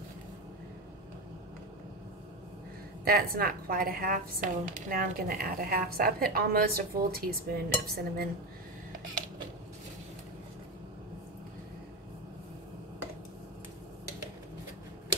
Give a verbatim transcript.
That's not quite a half, so now I'm going to add a half. So I put almost a full teaspoon of cinnamon.